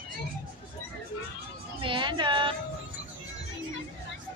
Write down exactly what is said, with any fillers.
Amanda.